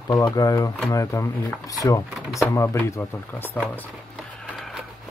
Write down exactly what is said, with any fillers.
Полагаю, на этом и все. И сама бритва только осталась.